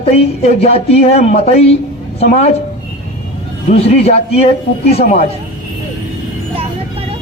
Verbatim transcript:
एक जाति है मतई समाज, दूसरी जाति है कुकी समाज।